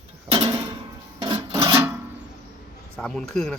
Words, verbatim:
สามหมุนครึ่งนะ